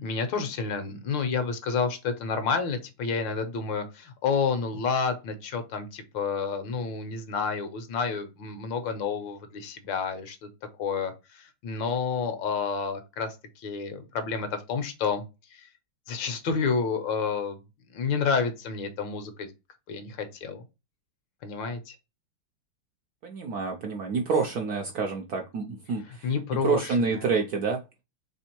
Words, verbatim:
Меня тоже сильно, ну, я бы сказал, что это нормально. Типа, я иногда думаю: "О, ну ладно, чё там, типа, ну, не знаю, узнаю м много нового для себя" или что-то такое. Но, а, как раз таки проблема-то в том, что зачастую, а, не нравится мне эта музыка, как бы я не хотел. Понимаете? Понимаю, понимаю. Непрошеные, скажем так, м, хм, непрошенные Непрошеная. треки, да?